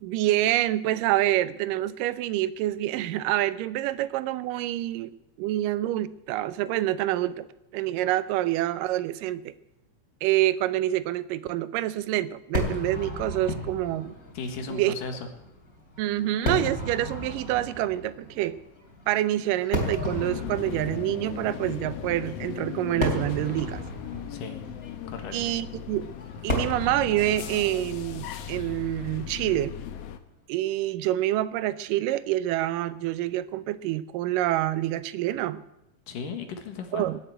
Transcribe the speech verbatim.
Bien, pues a ver, tenemos que definir qué es bien. A ver, yo empecé el taekwondo muy, muy adulta, o sea, pues no tan adulta, tenía- era todavía adolescente eh, cuando inicié con el taekwondo, pero eso es lento, ¿me entendés, Nico? Eso es como Sí, sí, es un viejito. proceso. No, ya, ya eres un viejito básicamente porque para iniciar en el taekwondo es cuando ya eres niño para pues ya poder entrar como en las grandes ligas. Sí, correcto. Y, y mi mamá vive en, en Chile. Y yo me iba para Chile y allá yo llegué a competir con la liga chilena. Sí, ¿y qué tal te fue?